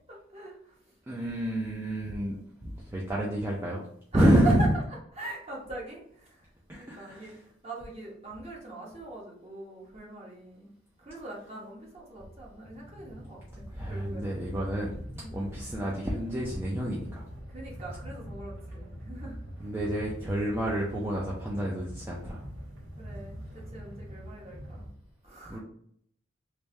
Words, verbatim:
음... 저희 다른 얘기 할까요? 갑자기? 그러니까 이게 나도 이게 완결이 좀 아쉬워가지고 결말이 그래서 약간 원피스가 더 낫지 않나 생각이 드는 것 같아. 근데 이거는 원피스는 아직 현재 진행형이니까. 그니까 그래서 더 그렇지. 근데 이제 결말을 보고 나서 판단해도 늦지 않다. 그래 대체 언제 결말이 날까?